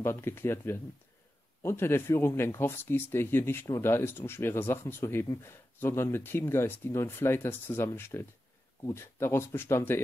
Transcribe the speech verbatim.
geklärt werden. Unter der Führung Lenkowskis, der hier nicht nur da ist, um schwere Sachen zu heben, sondern mit Teamgeist die neuen Flighters zusammenstellt. Gut, daraus bestand der